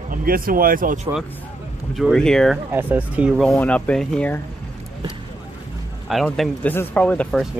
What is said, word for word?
I'm guessing why it's all trucks. Majority. We're here, S S T rolling up in here. I don't think this is probably the first video.